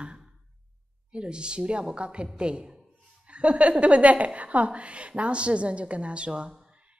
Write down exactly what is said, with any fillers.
迄就是修了不够彻底，对不对？哈，然后世尊就跟他说：“